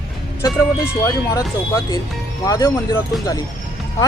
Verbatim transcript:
छत्रपती शिवाजी महाराज चौकातील महादेव मंदिरातून झाली